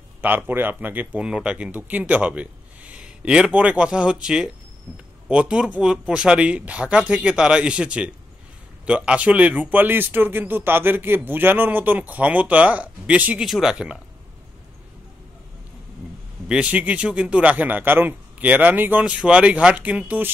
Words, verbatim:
তারপরে আপনাকে পণ্যটা কিন্তু কিনতে হবে। এরপরে কথা হচ্ছে অতুল প্রসারী ঢাকা থেকে তারা এসেছে। তো আসলে রূপালী স্টোর কিন্তু তাদেরকে বোঝানোর মতন ক্ষমতা বেশি কিছু রাখে না, বেশি কিছু কিন্তু রাখে না, কারণ কেরানীগঞ্জ সোয়ারীঘাট কিন্তু